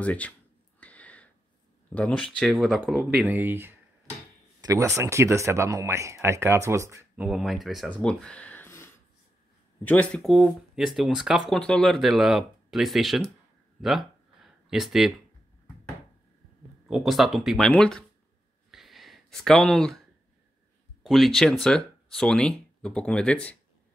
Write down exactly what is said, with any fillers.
zece. Dar nu știu ce văd acolo. Bine, e... trebuia să închid astea, dar nu mai. Hai că ați văzut, nu vă mai interesează. Bun. Joystick-ul este un SCAF controller de la PlayStation. Da? Este... o costat un pic mai mult. Scaunul cu licență Sony, după cum vedeți.